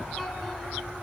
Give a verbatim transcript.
(no speech)